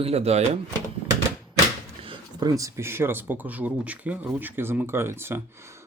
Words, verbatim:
Виглядає. В принципі, ще раз покажу ручки. Ручки замикаються